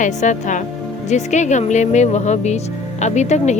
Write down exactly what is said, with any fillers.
ऐसा था जिसके गमले में वह बीज अभी तक नहीं